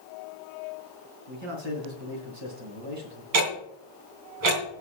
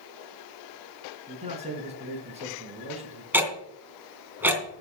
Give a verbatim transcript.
You cannot say that this belief consists in relationship.